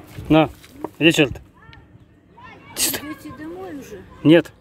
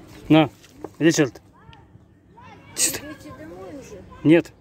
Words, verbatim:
На, иди сюда. Идите домой уже. Нет,